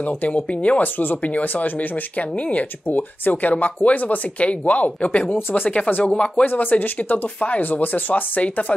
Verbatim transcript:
não tem uma opinião, as suas opiniões são as mesmas que a minha. Tipo, se eu quero uma coisa, você quer igual. Eu pergunto se você quer fazer alguma coisa, você diz que tanto faz, ou você só aceita fazer